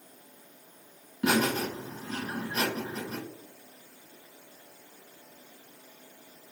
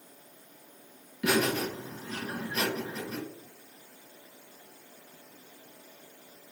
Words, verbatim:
(no speech)